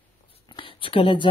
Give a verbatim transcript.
چې کله